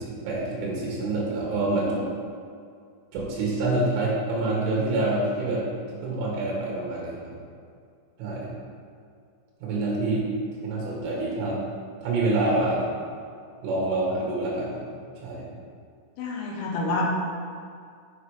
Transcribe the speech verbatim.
Aspetta che sì, son andata oh, mà chọn chọnซีซันสุดท้ายประมาณเดือนที่แล้วครับที่แบบเพิ่งออนแอร์ไปประมาณเนี้ยครับใช่ก็เป็นเรื่องที่ที่น่าสนใจดีถ้าถ้ามีเวลาก็ลองลองหาดูแล้วกันครับใช่ได้ค่ะแต่ว่า